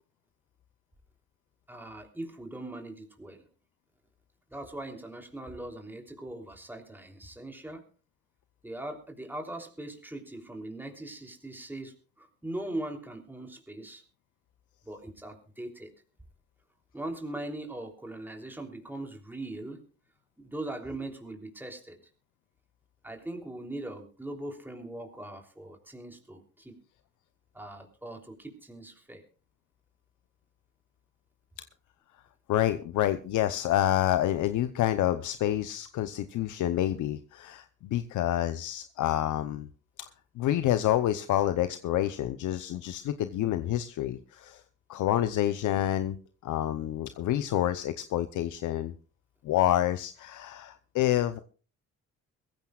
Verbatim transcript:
uh, if we don't manage it well. That's why international laws and ethical oversight are essential. The, out- the Outer Space Treaty from the nineteen sixties says no one can own space, but it's outdated. Once mining or colonization becomes real, those agreements will be tested. I think we will need a global framework uh, for things to keep uh, or to keep things fair. Right, right. Yes, uh, a, a new kind of space constitution, maybe, because um, greed has always followed exploration. Just, just look at human history: colonization, um, resource exploitation, wars. If